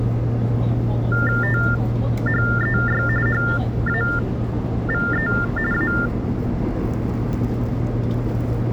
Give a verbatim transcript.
(no speech)